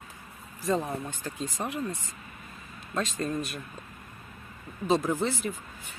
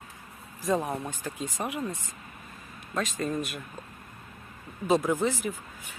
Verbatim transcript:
Взяла ось такий саджанець. Бачите, він вже добре визрів.